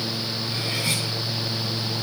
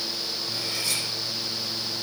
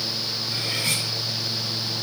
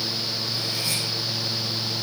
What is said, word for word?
(no speech)